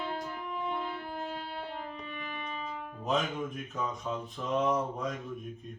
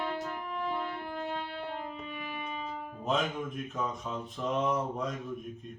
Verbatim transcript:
ਵਾਹਿਗੁਰੂ ਜੀ ਕਾ ਖਾਲਸਾ, ਵਾਹਿਗੁਰੂ ਜੀ ਕੀ